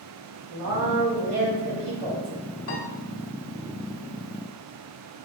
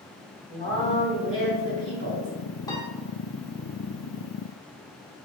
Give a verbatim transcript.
Long live the people.